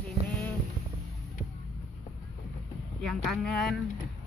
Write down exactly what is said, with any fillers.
sini yang kangen